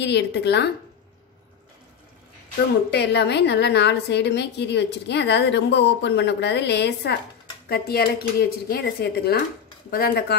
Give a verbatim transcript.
கீரி எடுத்துக்கலாம். இப்போ முட்டை எல்லாமே நல்லா நாலு சைடுமே கீரி வச்சுருக்கேன். அதாவது ரொம்ப ஓப்பன் பண்ணக்கூடாது, லேசாக கத்தியால் கீரி வச்சுருக்கேன். இதை சேர்த்துக்கலாம். இப்போ தான் அந்த